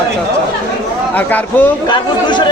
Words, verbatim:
আচ্ছা আচ্ছা। আর কার্পু কার্পু দুশো